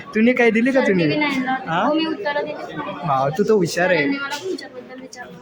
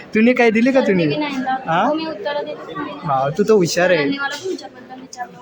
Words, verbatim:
तुम्ही काय दिली का तुम्ही? हा, तू तर हुशार आहे.